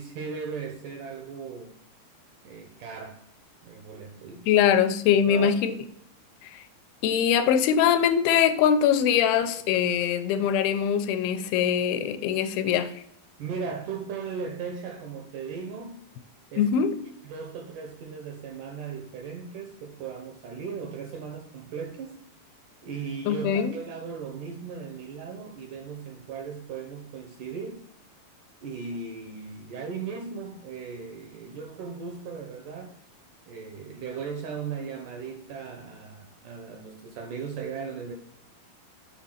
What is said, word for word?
sí debe ser algo eh, cara el boleto. Y Claro, sí, me estaba, imagino. ¿Y aproximadamente cuántos días eh, demoraremos en ese, en ese viaje? mira, tú ponle fecha, como te digo, Ujú. escoge dos o tres fines de semana diferentes que podamos salir, o tres semanas completas. Y yo Ok. también hago lo mismo de mi lado y vemos en cuáles podemos coincidir. Y ahí mismo, eh, yo con gusto, de verdad, eh, le voy a echar una llamadita a, a nuestros amigos allá de